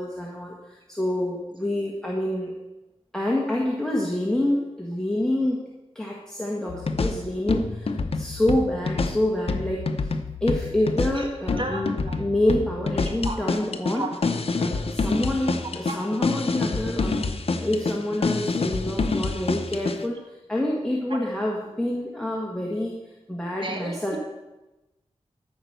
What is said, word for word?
and all. So we, I mean, and and it was raining, raining cats and dogs. It was raining so bad, so bad. Like if if the uh, m- main power had been turned on, uh, someone somehow or the other, or if someone was you know not very careful, I mean, it would have been a very bad mess up.